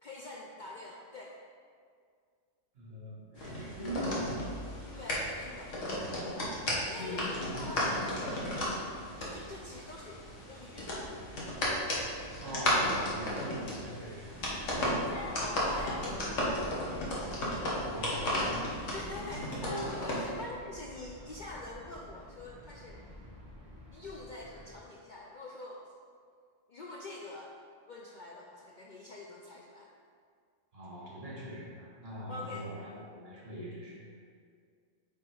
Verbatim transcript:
可以向你打六，对。嗯。对。这其实都是公寓。但是你一下子问我说它是用在什么场景下？如果说如果这个问出来的话，才感觉一下就能猜出来。哦，那确实啊，那我 OK。我来我来说一个知识。